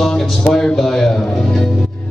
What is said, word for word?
Song inspired by uh,